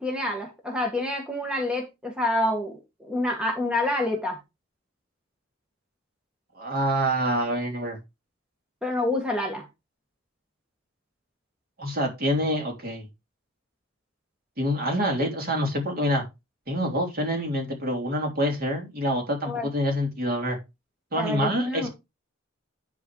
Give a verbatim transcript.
Tiene alas, o sea, tiene como una aleta, o sea, una, una ala aleta. Ah, a ver. Pero no usa el ala. O sea, tiene, ok. Tiene un ala aleta, o sea, no sé por qué, mira, tengo dos opciones en mi mente, pero una no puede ser y la otra tampoco tendría sentido. A ver, ¿tu animal es,